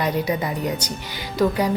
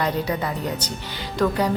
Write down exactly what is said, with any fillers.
বাইরেটা দাঁড়িয়ে আছি। তো ওকে আমি